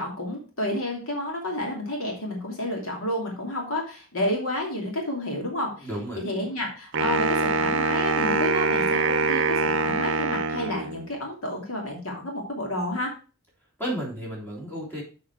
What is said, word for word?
chọn cũng tùy theo cái món đó, có thể là mình thấy đẹp thì mình cũng sẽ lựa chọn luôn, mình cũng hông có để ý quá nhiều đến cái thương hiệu, đúng hông? Đúng rồi. Vậy thì á nha, ờ, về cái sự thoải mái á, thì hông biết á bạn sẽ ưu tiên cái sự thoải mái khi mặc hay là những cái ấn tượng khi mà bạn chọn cái một cái bộ đồ ha? Với mình thì mình vẫn ưu tiên